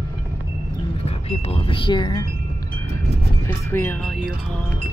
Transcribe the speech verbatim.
And we've got people over here. Fifth wheel, U-Haul.